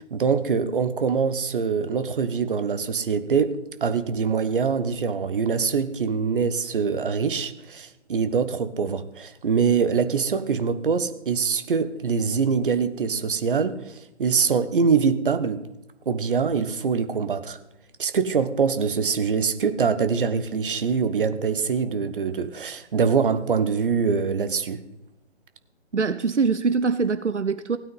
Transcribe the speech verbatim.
Donc, euh, on commence euh, notre vie dans la société avec des moyens différents. Il y en a ceux qui naissent euh, riches et d'autres pauvres. Mais la question que je me pose, est-ce que les inégalités sociales, elles sont inévitables ou bien il faut les combattre? Qu'est-ce que tu en penses de ce sujet? Est-ce que tu as, déjà réfléchi ou bien tu as essayé de, de- de- d'avoir un point de vue euh, là-dessus? Ben, tu sais, je suis tout à fait d'accord avec toi.